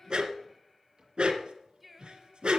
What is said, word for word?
(no speech)